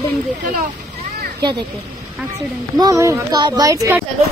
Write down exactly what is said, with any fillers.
चलो क्या देखे एक्सीडेंट नो बाइट्स का